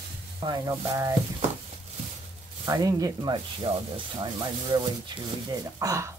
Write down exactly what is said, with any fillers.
Fine, not bad. I didn't get much, y'all, this time. I really, truly didn't. Ah!